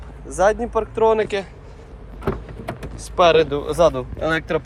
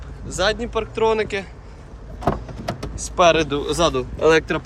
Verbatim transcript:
Задні парктроники. Спереду, ззаду електро